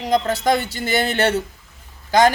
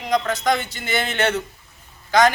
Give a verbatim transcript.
ప్రస్తావించింది ఏమీ లేదు. కానీ